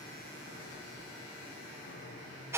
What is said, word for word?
(no speech)